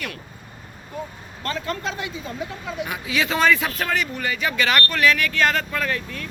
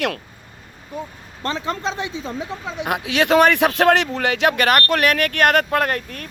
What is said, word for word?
क्यों? तो मैंने कम कर दी थी तो हमने कम कर दी। हाँ, ये तुम्हारी सबसे बड़ी भूल है। जब ग्राहक को लेने की आदत पड़ गई थी